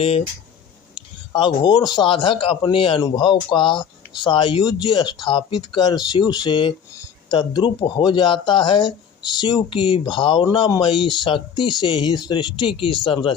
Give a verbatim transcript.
अघोर साधक अपने अनुभव का सायुज्य स्थापित कर शिव से तद्रूप हो जाता है। शिव की भावनामयी शक्ति से ही सृष्टि की संरचना